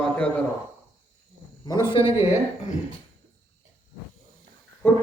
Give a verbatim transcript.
ಕೇಳ್ತಾರ ಮನುಷ್ಯನಿಗೆ